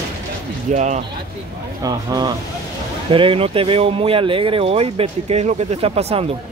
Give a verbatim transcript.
Ya. Ajá. Pero no te veo muy alegre hoy, Betty. ¿Qué es lo que te está pasando?